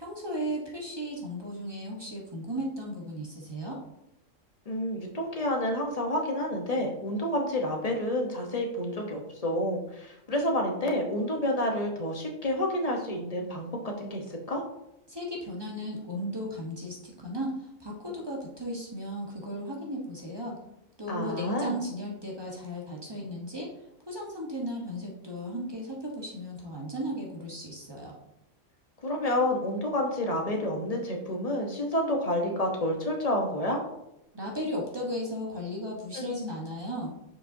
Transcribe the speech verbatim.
평소에 표시 정보 중에 혹시 궁금했던 부분 있으세요? 음, 유통기한은 항상 확인하는데 온도감지 라벨은 자세히 본 적이 없어. 그래서 말인데 온도 변화를 더 쉽게 확인할 수 있는 방법 같은 게 있을까? 색이 변하는 온도 감지 스티커나 바코드가 붙어 있으면 그걸 확인해 보세요. 또 냉장 아, 진열대가 잘 닫혀 있는지 포장 상태나 변색도 함께 살펴보시면 더 안전하게 고를 수 있어요. 그러면 온도감지 라벨이 없는 제품은 신선도 관리가 덜 철저한 거야? 라벨이 없다고 해서 관리가 부실하진 않아요.